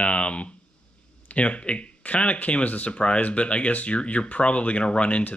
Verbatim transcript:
Um, you know, it kind of came as a surprise, but I guess you're, you're probably going to run into